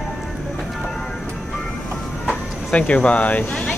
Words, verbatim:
Thank you, bye.